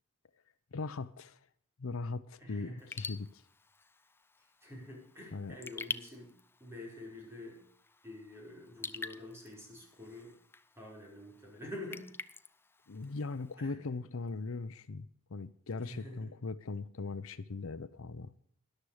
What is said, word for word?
Rahat. Rahat bir kişilik. Hani Yani onun için B F birde e, vurduğu adam sayısı skoru daha önemli muhtemelen. yani kuvvetle muhtemel biliyor musun? Hani gerçekten kuvvetle muhtemel bir şekilde evet abi.